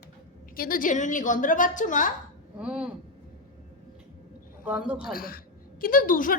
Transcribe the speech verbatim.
কিন্তু জেনুইনলি গন্ধটা পাচ্ছ মা? হুম, গন্ধ ভালো, কিন্তু দুশো